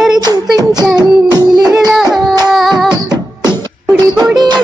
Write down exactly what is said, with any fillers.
చూపించాలి లీలా